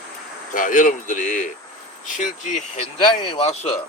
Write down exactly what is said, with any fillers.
자, 여러분들이 실제 현장에 와서